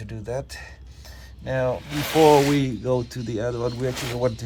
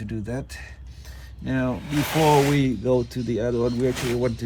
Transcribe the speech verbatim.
to do that. Now, before we go to the other one, we actually want to